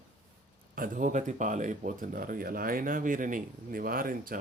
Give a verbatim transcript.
అధోగతి పాలైపోతున్నారు. ఎలా అయినా వీరిని నివారించాలి.